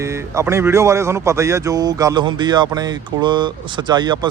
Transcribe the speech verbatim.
ਆਪਣੀ ਵੀਡੀਓ ਬਾਰੇ ਤੁਹਾਨੂੰ ਪਤਾ ਹੀ ਆ, ਜੋ ਗੱਲ ਹੁੰਦੀ ਆ ਆਪਣੇ ਕੋਲ ਸੱਚਾਈ ਆਪਾਂ